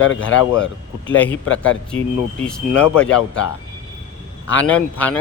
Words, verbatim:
तर घरावर कुठल्याही प्रकारची नोटीस न बजावता आनंद फानंद